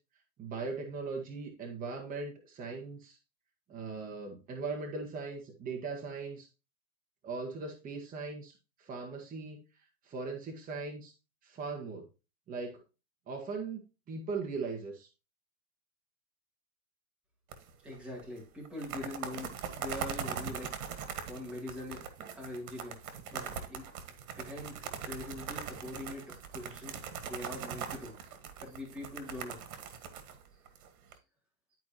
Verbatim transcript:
biotechnology, environment science, uh, environmental science, data science, also the space science, pharmacy, forensic science, far more. Like often people realizes. Exactly. People didn't know they are only like one medicine or engineer. But in, behind creativity, subordinate positions, they are multiple. But we people don't know.